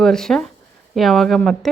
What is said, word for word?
ವರ್ಷ ಯಾವಾಗ ಮತ್ತೆ